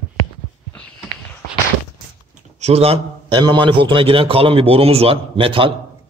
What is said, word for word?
Şuradan emme manifolduna giren kalın bir borumuz var. Metal.